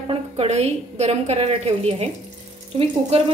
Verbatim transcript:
आपण कढई गरम करायला ठेवली आहे। तुम्ही कुकर